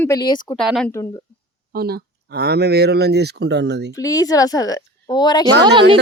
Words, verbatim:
పెళ్లి చేసుకుంటా అని అంటుండు. అవునా? ఆమె వేరే వాళ్ళని చేసుకుంటా అన్నది. ప్లీజ్ రా సార్ ఓవర్ యాక్షన్